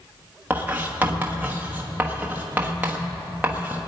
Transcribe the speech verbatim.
(no speech)